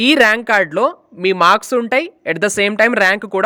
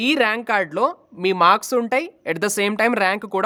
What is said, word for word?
ఈ ర్యాంక్ కార్డ్లో మీ మార్క్స్ ఉంటాయి, at the same time rank కూడా